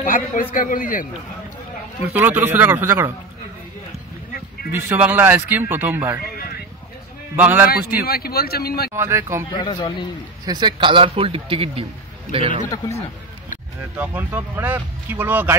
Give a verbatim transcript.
ভাবে পরিষ্কার করে দিয়েছেন। চলো চলো সোজা করো সোজা করো। বিশ্ব বাংলা আইসক্রিম প্রথমবার বাংলার পুষ্টি কি বলছে মিনমা আমাদের কমপ্লিট শেষে কালারফুল টিকটিকি ডিম দেখেন। এটা খুলিস না তখন তো মানে কি বলবো।